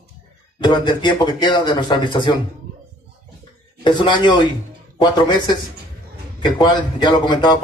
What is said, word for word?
durante el tiempo que queda de nuestra administración. Es un año y cuatro meses, que el cual ya lo comentaba